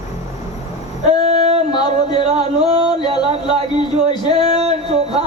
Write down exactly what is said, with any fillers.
એ મારો દેરાનો લેલાટ લાગી જોઈ છે ચોખા